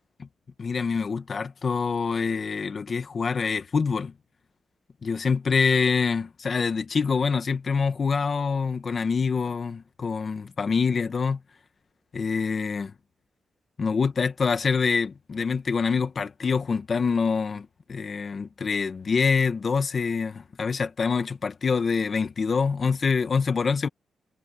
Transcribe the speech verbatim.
Mira, a mí me gusta harto eh, lo que es jugar eh, fútbol. Yo siempre, o sea, desde chico, bueno, siempre hemos jugado con amigos, con familia, todo. Eh, Nos gusta esto de hacer de, de mente con amigos partidos, juntarnos eh, entre diez doce a veces hasta hemos hecho partidos de veintidós once once por once.